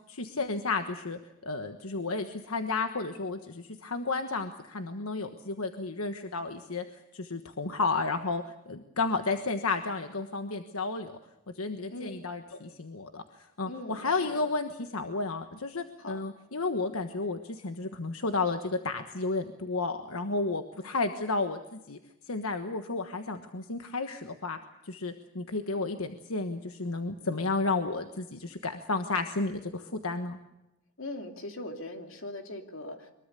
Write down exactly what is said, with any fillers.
去线下就是呃，就是我也去参加，或者说我只是去参观这样子，看能不能有机会可以认识到一些就是同好啊，然后，呃，刚好在线下这样也更方便交流。我觉得你这个建议嗯。倒是提醒我了。嗯，我嗯。还有一个问题想问啊，就是，好。嗯，因为我感觉我之前就是可能受到了这个打击有点多哦，然后我不太知道我自己现在如果说我还想重新开始的话，就是你可以给我一点建议，就是能怎么样让我自己就是敢放下心里的这个负担呢？嗯，其实我觉得你说的这个